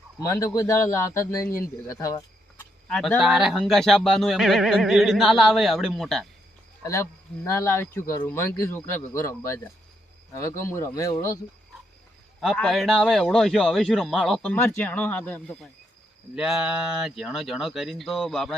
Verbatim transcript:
મને તો કોઈ દાડો લાવતા જ નહીં એને ભેગા થવા. તારે હંગા શાબાનું એમ તેડી ના લાવે આપણે મોટા. એટલે ના લાવે શું કરું? મને કે છોકરા ભેગો રમવા જા. હવે કહું હું રમે એવડો છું? આ પૈણા હવે એવડો છે, હવે શું રમાડો તમારે? ચેણો હાથો એમ તો ભાઈ. એટલે જેણો જેણો કરીને તો બાપડા